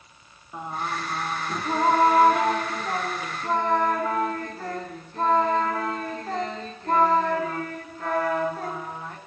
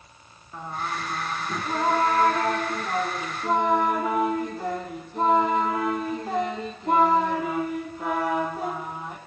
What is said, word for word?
(no speech)